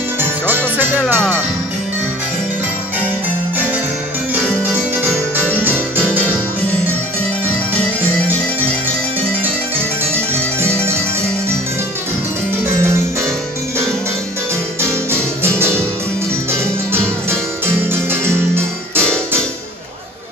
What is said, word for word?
Contoh Sedela.